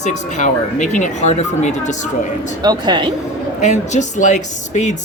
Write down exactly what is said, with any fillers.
six power, making it harder for me to destroy it. Okay. And just like Spade